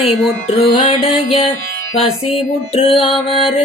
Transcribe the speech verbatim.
முற்று அடைய பசி முற்று அவர்